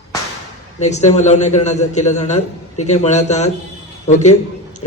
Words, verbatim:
Next time allowed नाही करण्याचा केलं जाणार. ठीक आहे, मळ्यात आहात. ओके.